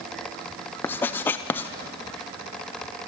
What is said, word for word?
(no speech)